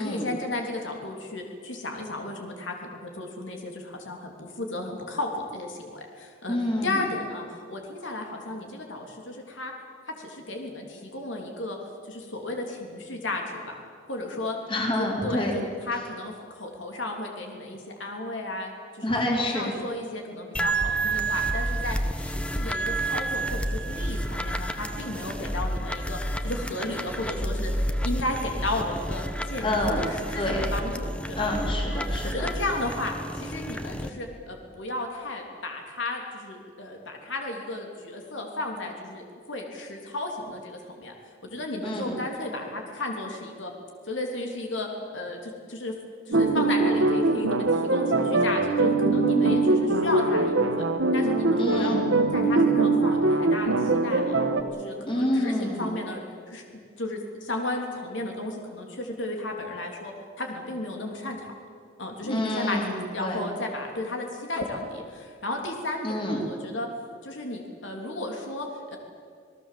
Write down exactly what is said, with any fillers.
可以先站在这个角度去去想一想，为什么他可能会做出那些就是好像很不负责、很不靠谱的这些行为。嗯，第二点呢，我听下来好像你这个导师就是他，他只是给你们提供了一个就是所谓的情绪价值吧，或者说，嗯、对，他可能口头上会给你们一些安慰啊，就是说一些可能比较好听的话，但是在你的一个操作或者是利益层面呢，他并没有给到你们一个就是合理的或者说是应该给到的一个建议或者是一个帮助。嗯，是的，是的。我觉得这样的话，其实你们就是呃不要太把他就是呃把他的一个角色放在就是会实操型的这个层面。我觉得你们就干脆把它看作是一个，就类似于是一个呃，就就是就是放在那里可以可以给你们提供情绪价值，就是可能你们也确实需要它的一部分，但是你们就不要在它身上放有太大的期待了，就是可能执行方面的，就是相关层面的东西，可能确实对于他本人来说，他可能并没有那么擅长，嗯，就是你们先把，然后再把对他的期待降低。然后第三点呢，我觉得就是你呃，如果说呃。